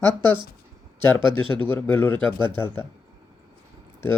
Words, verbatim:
आत्ताच चार पाच दिवसात उगर बेलोराचा अपघात झाला होता. तर